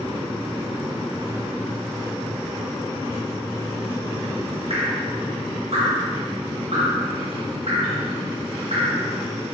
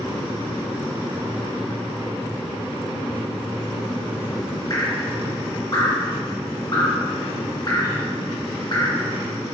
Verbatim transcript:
(no speech)